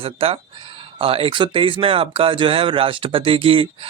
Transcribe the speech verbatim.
सकता। एक सौ तेईस में आपका जो है राष्ट्रपति की